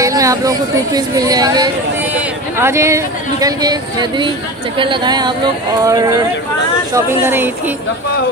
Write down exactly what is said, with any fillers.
में आप लोगों को टू पीस मिल जाएंगे। आज निकल के हैदरी चक्कर लगाएं आप लोग और शॉपिंग करें ईद की।